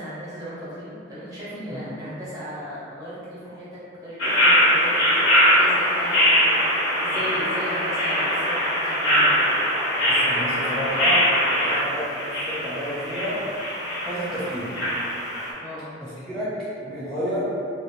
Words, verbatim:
مثلًا نزل رقم طويل، فأنت شايف إن إمم. الهندسة غيّرت كتير في حياتك بطريقة شغلك بطريقة تفكيرك حاجة زي كده يعني والّا إزاي إزاي الهندسة أثّرت عليك بشكل عام؟ بُص، الهندسة بصراحة أكتر حاجة أثّرت عليّا فيها حتّة التفكير. آه. تفكيرك بيتغيّر